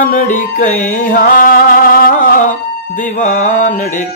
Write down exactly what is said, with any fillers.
दीवानड़ी कहीं हाँ दीवानड़ी